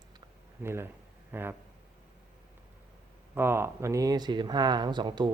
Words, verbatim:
นี่เลยนะครับก็วันนี้สี่สิบห้าทั้งสองตัว